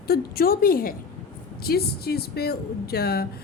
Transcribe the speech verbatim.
तो जो भी है, जिस चीज़ पे